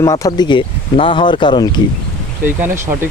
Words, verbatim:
মাথার দিকে না হওয়ার কারণ কি? এইখানে সঠিক